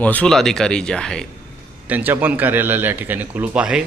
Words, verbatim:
महसूल अधिकारी जे आहेत त्यांच्या पण कार्यालयाला या ठिकाणी कुलूप आहे।